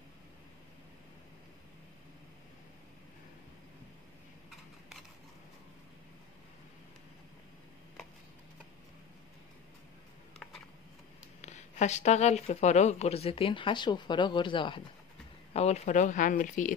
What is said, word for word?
هشتغل في فراغ غرزتين حشو وفراغ غرزة واحدة. اول فراغ هعمل فيه